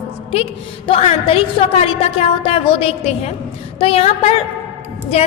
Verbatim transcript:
ठीक, तो आंतरिक स्वकारिता क्या होता है वो देखते हैं। तो यहाँ पर